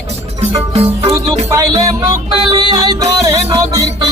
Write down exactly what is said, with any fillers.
সুযোগ পাইলে মুখ মেলিয়াই ধরে নদীর